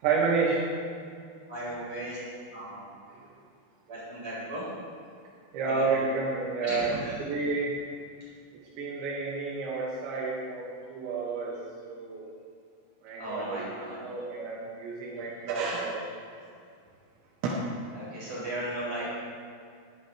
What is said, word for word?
Hi Manish. Hi Bhupesh, uh, welcome back, bro. How are Yeah, you? welcome. Yeah, actually, it's been raining outside from two hours, so I'm Oh not my able to God. go. Yeah, I'm using my cloth right now. Okay, so there's no light.